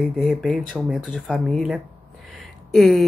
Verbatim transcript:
E de repente, aumento de família. E